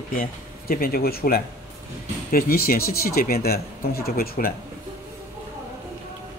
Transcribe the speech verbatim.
这边这边就会出来，就是你显示器这边的东西就会出来。